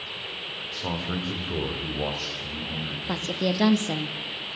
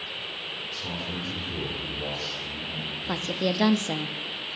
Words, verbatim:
Psalm twenty-four, he was the... Patsy Pierdanza.